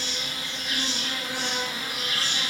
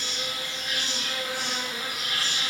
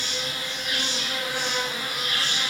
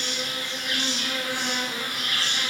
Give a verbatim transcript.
(no speech)